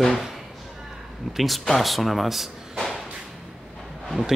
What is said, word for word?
Não tem espaço, né? Mas... Não tem